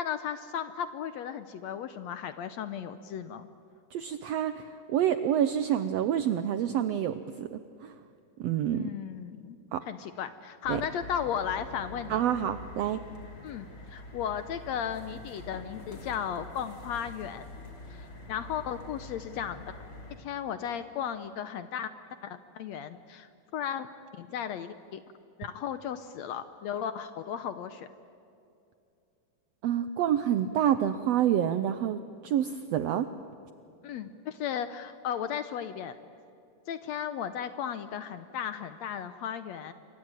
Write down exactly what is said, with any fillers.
看到它上，它不会觉得很奇怪，为什么海龟上面有字吗？就是它，我也我也是想着，为什么它这上面有字？嗯，嗯很奇怪。好，那就到我来反问你。好好好，来。嗯，我这个谜底的名字叫逛花园，然后故事是这样的：一天我在逛一个很大的花园，突然停在了一个地方，然后就死了，流了好多好多血。嗯、呃，逛很大的花园，然后就死了。嗯，就是呃，我再说一遍，这天我在逛一个很大很大的花园，